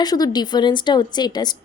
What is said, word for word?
শুধু ডিফারেন্সটা হচ্ছে এটা